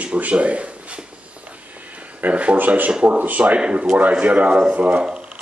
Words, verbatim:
per se. And of course I support the site with what I get out of uh,